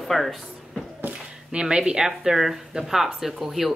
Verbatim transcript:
first. Then maybe after the popsicle, he'll